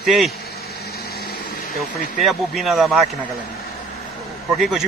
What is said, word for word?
Fritei. Eu fritei a bobina da máquina, galera. Por que que eu digo